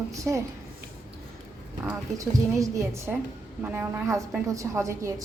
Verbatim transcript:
হচ্ছে কিছু জিনিস দিয়েছে, মানে ওনার হাজব্যান্ড হচ্ছে হজে গিয়েছে।